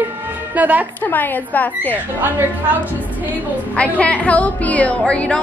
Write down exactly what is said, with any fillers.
No, that's Tamaya's basket. Under couches, tables. I can't help you, or you don't